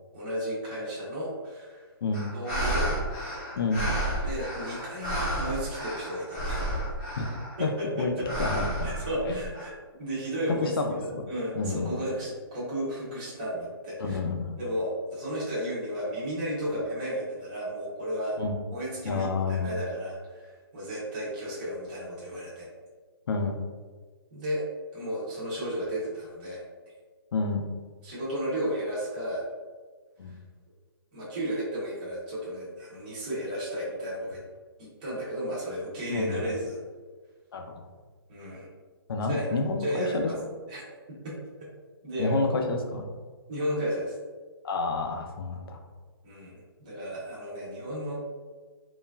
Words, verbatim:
同じ会社のうん。同僚うん。で、にかいめに燃え尽きてる人がいたん燃え尽きたな。ですよ。そう。で、ひどい告白したの、そこで。うん、そう、告白し、克服したんだって。うん。でも、その人が言うには、耳鳴りとかめまいが出たら、もうこれはうん。燃え尽きの段階だかあら、もう絶対気をつけろみたいなこと言われて。あ。うん。で、もうその症状が出てたので、うん。仕事の量を減らすか、うん。まあ、給料減ってもいいから、ちょっとね、あの日数減らしたいみたいなこと言ったんだけど、まあ、それ受け入れられず、なるほうん。ど。じゃあ、なん、日本のじゃあや会社ですか？めますって。で、日本のやめ、会社ですか？日本の会社です。ああー、そうなんだ。うん。だから、あのね、日本の